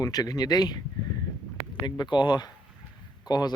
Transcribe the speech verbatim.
Кунчик гнідий, якби кого, кого